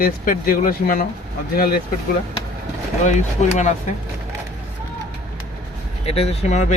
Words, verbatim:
রেসপেট যেগুলো সীমানো original রেসপেটগুলো use পরিমাণ আছে। এটা হচ্ছে সীমানো